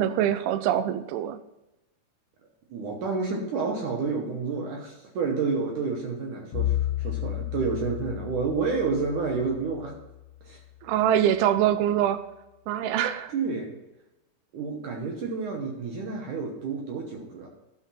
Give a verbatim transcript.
那会好找很多。我办公室不老少都有工作的，不是都有都有身份的，说说错了，都有身份的。我我也有身份，有什么用啊？啊，也找不到工作，妈呀！对，我感觉最重要，你你现在还有多多久主要？